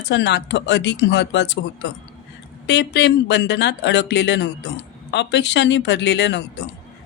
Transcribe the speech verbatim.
नातं अधिक महत्त्वाचं होतं. ते प्रेम बंधनात अडकलेलं नव्हतं, अपेक्षांनी भरलेलं नव्हतं,